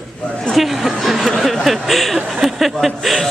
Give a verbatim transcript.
but, but uh,